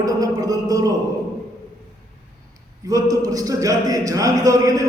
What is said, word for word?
ಪಡೆದಂಥವರು ಇವತ್ತು ಪರಿಶಿಷ್ಟ ಜಾತಿ ಜನಾಂಗದವರಿಗೆ